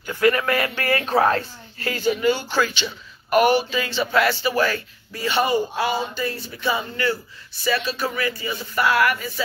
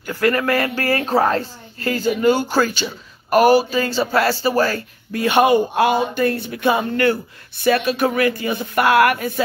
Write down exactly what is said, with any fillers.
If any man be in Christ, he's a new creature. Old things are passed away. Behold, all things become new. Second Corinthians five and seven.